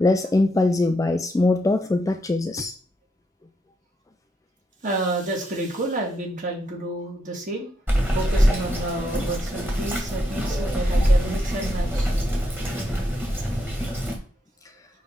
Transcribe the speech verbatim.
less impulsive buys, more thoughtful purchases. Uh, that's great goal. I've been trying to do the same, focusing on the personal needs and needs uh, like academics and mental.